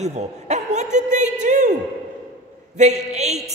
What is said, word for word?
evil. And what did they do? They ate